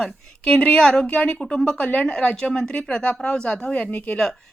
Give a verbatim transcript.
केंद्रीय आरोग्य आणि कुटुंब कल्याण राज्यमंत्री प्रतापराव जाधव यांनी केलं।